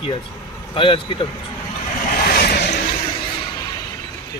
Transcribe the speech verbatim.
কি আছে, তাই আজকে এটা হচ্ছে।